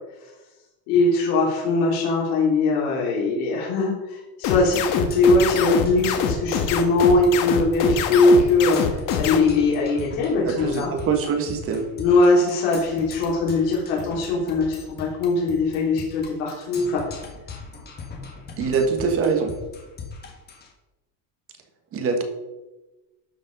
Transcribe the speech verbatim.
Il est toujours à fond, machin, enfin il est, heu, il est sur la sécurité, ouais, sur Linux parce que justement il veut vérifier que, heu Ah il est il est ah il est terrible avec son Ça ça. repose sur le système. Ouais, c'est ça, et puis il est toujours en train de me dire: «Fais attention, enfin, tu te rends pas compte, il y a des failles de sécurité partout», enfin Il a tout à fait raison. Il a